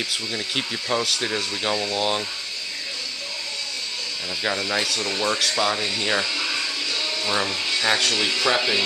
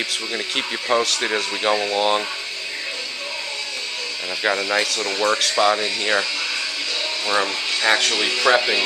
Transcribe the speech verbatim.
We're going to keep you posted as we go along. And I've got a nice little work spot in here where I'm actually prepping